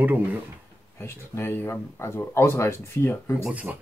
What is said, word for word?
Rodung, ja. Echt? Ja. Nee, also ausreichend, vier, höchstens.